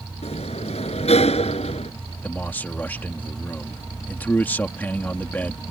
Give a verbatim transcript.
The monster rushed into the room and threw itself panting on the bed,